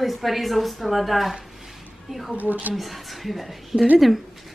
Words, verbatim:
Iz Pariza uspjela da ih obučem i sad su mi veliki. Da vidim.